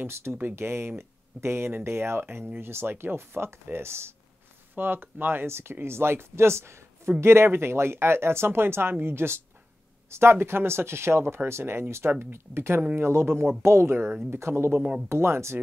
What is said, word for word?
stupid game day in and day out, and you're just like, yo, fuck this. Fuck my insecurities. Like, just forget everything. Like, at, at some point in time, you just stop becoming such a shell of a person, and you start becoming a little bit more bolder. You become a little bit more blunt.